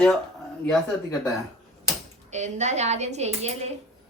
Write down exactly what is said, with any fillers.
Gas കത്തിക്കട്ടെ? എന്താ ആദ്യം ചെയ്യല്?